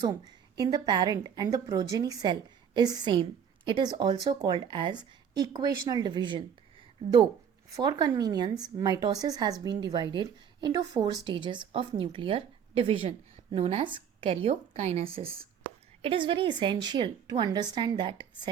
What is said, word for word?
chromosome in the parent and the progeny cell is same, it is also called as equational division. Though, for convenience, mitosis has been divided into four stages of nuclear division known as karyokinesis. It is very essential to understand that